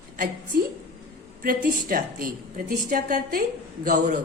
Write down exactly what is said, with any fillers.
आजची प्रतिष्ठा ते प्रतिष्ठा करते गौरव